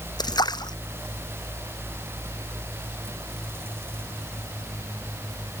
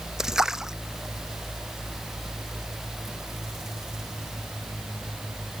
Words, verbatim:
(no speech)